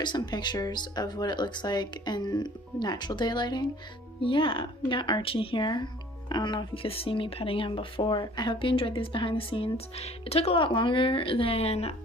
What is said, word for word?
some pictures of what it looks like in natural daylighting. Yeah, we got Archie here. I don't know if you could see me petting him before. I hope you enjoyed these behind the scenes. It took a lot longer than